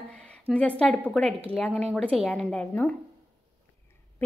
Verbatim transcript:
Just അടുപ്പ് കൂടെ അടിക്കില്ല, അങ്ങനെയും കൂടെ ചെയ്യാനുണ്ടായിരുന്നു.